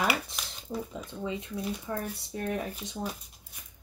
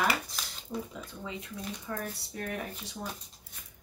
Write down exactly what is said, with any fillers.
that. Oh, that's way too many cards, Spirit. I just want